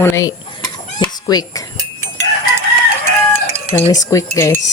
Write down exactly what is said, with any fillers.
muna Nesquik. Ng Nesquik guys.